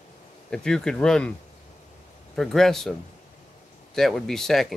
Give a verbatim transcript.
If you could run Progressive, that would be second.